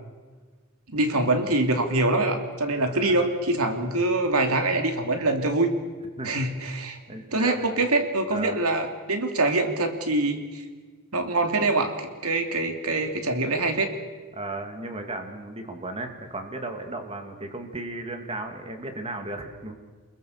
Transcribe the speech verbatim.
Đi phỏng vấn thì được học nhiều lắm bạn ạ, cho nên là cứ đi thôi, thi thoảng cứ vài tháng anh lại đi phỏng vấn lần cho vui. Tôi thấy ok phết, ừ, công nhận là đến lúc trải nghiệm thật thì nó ngon phết đấy không ạ? Cái cái cái cái, cái trải nghiệm đấy hay phết. Ờ, nhưng với cả đi phỏng vấn ấy, còn biết đâu lại đậu vào một cái công ty lương cao, em biết thế nào được.